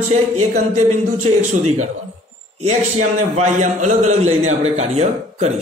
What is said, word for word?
છે એક અંત્ય બિંદુ છે એક શોધી કાઢવાનું. એક્સ યામ ને વાય યામ અલગ અલગ લઈને આપણે કાર્ય કરીશું.